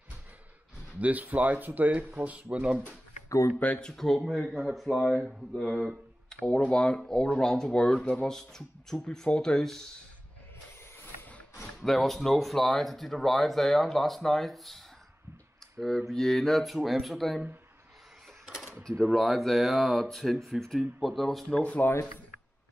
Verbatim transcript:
this flight today, because when I'm going back to Copenhagen, I have fly the, all around all around the world. That was two, two before days. There was no flight. I did arrive there last night, uh, Vienna to Amsterdam. I did arrive there at ten fifteen, but there was no flight.